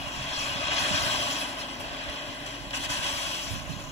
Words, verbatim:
(no speech)